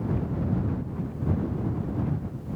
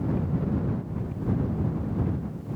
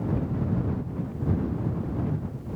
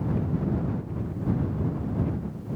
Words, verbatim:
(no speech)